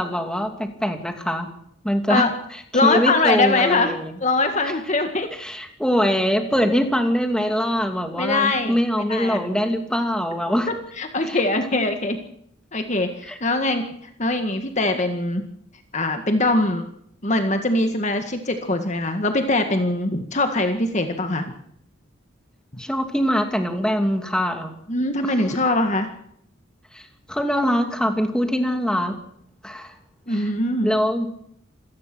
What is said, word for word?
แบบว่าแปลกๆนะคะ มันจะ เออ ร้อคิดงให้ไม่ฟังหตรงน่อยได้ไหมคะอะไรอย่างเงี้ยร้องให้ฟังหน่อยได้ไหมโอ้ยเปิดให้ฟังได้ไหมล่ะแบบว่าไม่ได้ไม่เอาไม่ได้ไม่หลงได้หรือเปล่าแบบว่า โอเคโอเคโอเคโอเคแล้วไงแล้วอย่างงี้พี่แต่เป็นอ่าเป็นดอมเหมือนมันจะมีสมาชิกเจ็ดคนใช่ไหมคะแล้วพี่แต่เป็นชอบใครเป็นพิเศษหรือเปล่าคะชอบพี่มาร์กกับน้องแบมค่ะอืมทำไมถึงชอบอะคะเขาน่ารักค่ะเป็นคู่ที่น่ารักอืมแล้ว